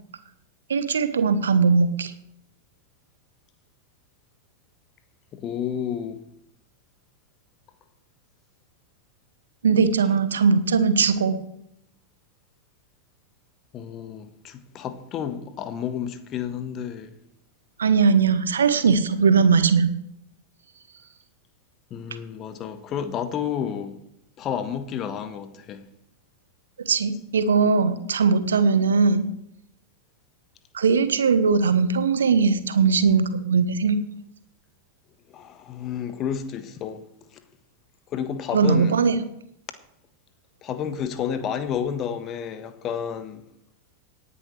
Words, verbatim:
일주일 동안 밥 못 먹기. 오. 근데 있잖아, 잠 못 자면 죽어. 어, 죽- 밥도 안 먹으면 죽기는 한데, 아니야, 아니야. 살 순 있어. 물만 마시면. 음, 맞아. 그럼 나도 밥 안 먹기가 나은 것 같아. 그치? 이거 잠 못 자면은 그 일주일로 남은 평생의 정신 그 문제 생길 거야. 음, 그럴 수도 있어. 그리고 그건 너무 밥은, 뻔해요. 밥은 그 전에 많이 먹은 다음에 약간